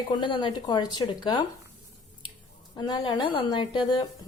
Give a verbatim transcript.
കൊണ്ട് നന്നായിട്ട് കുഴച്ചെടുക്കുക. എന്നാലാണ് നന്നായിട്ട് അത്